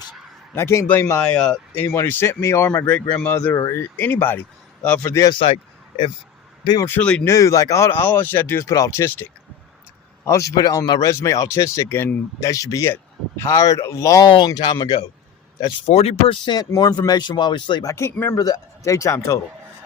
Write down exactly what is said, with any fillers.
And I can't blame my uh, anyone who sent me or my great-grandmother or anybody uh, for this. Like, if people truly knew, like, all, all I should have to do is put autistic. I should put it on my resume, autistic, and that should be it. Hired a long time ago. That's forty percent more information while we sleep. I can't remember the daytime total.